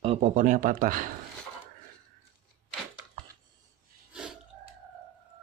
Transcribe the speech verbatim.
uh, popornya patah.